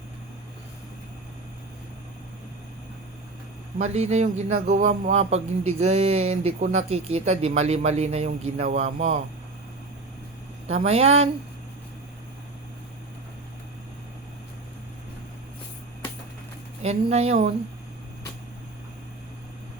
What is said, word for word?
Mali na yung ginagawa mo ha. Pag hindi, hindi ko nakikita, di mali-mali na yung ginawa mo. Tama yan? Yan na yun.